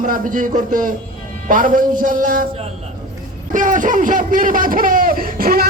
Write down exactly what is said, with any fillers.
আমরা বিজয়ী করতে পারবো ইনশাআল্লাহ। সংসদ নির্বাচনে